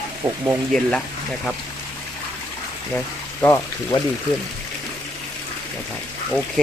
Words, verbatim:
หกโมงเย็นแล้วนะครับนะก็ถือว่าดีขึ้นนะครับโอเค